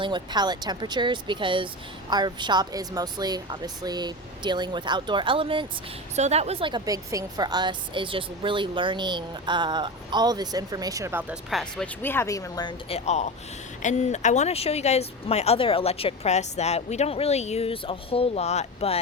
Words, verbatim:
with palette temperatures because our shop is mostly obviously dealing with outdoor elements. So that was like a big thing for us, is just really learning uh, all this information about this press, which we haven't even learned it all. And I want to show you guys my other electric press that we don't really use a whole lot, but